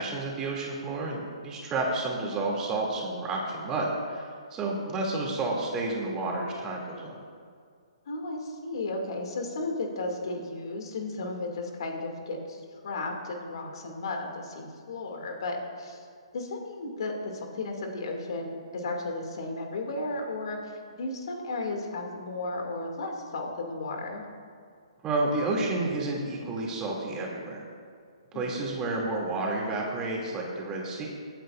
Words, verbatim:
actions at the ocean floor, and these trap some dissolved salts, some rocks and mud. So less of the salt stays in the water as time goes on. Oh, I see. Okay, so some of it does get used and some of it just kind of gets trapped in the rocks and mud of the sea floor. But does that mean that the saltiness of the ocean is actually the same everywhere, or do some areas have more or less salt in the water? Well, the ocean isn't equally salty everywhere. Hmm. Places where more water evaporates, like the Red Sea,